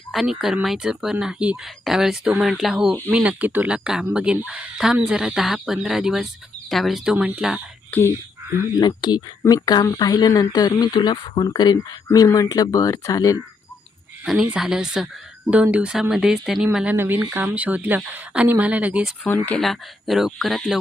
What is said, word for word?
आणि करमायचं पण नाही. त्यावेळेस तो म्हटला, हो मी नक्की तुला काम बघेन, थांब जरा दहा पंधरा दिवस. त्यावेळेस तो म्हटला की नक्की मी काम पाहिल्यानंतर मी तुला फोन करेन. मी म्हटलं बरं चालेल. आणि झालं असं, दोन दिवसामध्येच त्यांनी मला नवीन काम शोधलं आणि मला लगेच फोन केला, लवकरात लवकर